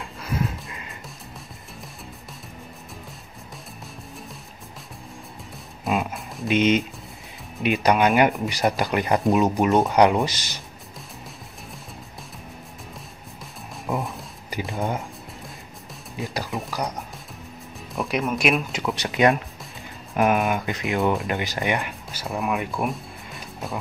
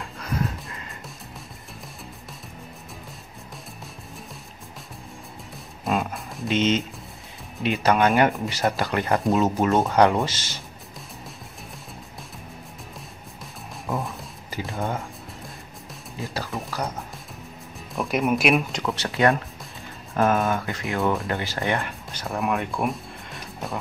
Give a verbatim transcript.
Nah, di di tangannya bisa terlihat bulu-bulu halus. Oh, tidak, dia terluka. Oke, mungkin cukup sekian uh, review dari saya. Wassalamualaikum